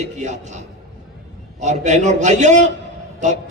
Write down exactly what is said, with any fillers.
किया था। और बहनों और भाइयों, तब